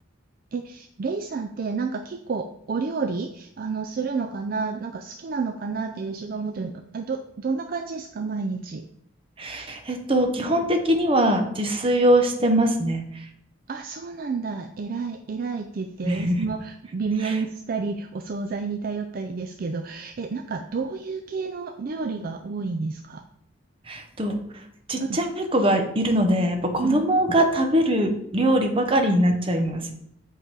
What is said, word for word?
え、レイさんってなんか結構お料理あのするのかな、なんか好きなのかなって私が思ってるの。え、ど、どんな感じですか、毎日。えっと、基本的には自炊をしてますね。あ、そうなんだ。偉い、偉いって言って、私も微妙にしたり、お惣菜に頼ったりですけど、え、なんかどういう系の料理が多いんですか？と、ちっちゃい猫がいるので、やっぱ子うん。供が食べる料理ばかりになっちゃいます。